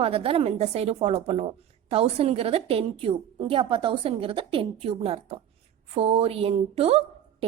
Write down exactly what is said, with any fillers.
அதை தான் நம்ம இந்த சைடு ஃபாலோ பண்ணுவோம். தௌசண்ட்ங்கிறது டென் கியூப், இங்கே அப்போ தௌசண்ட்ங்கிறது டென் கியூப்னு அர்த்தம். Four into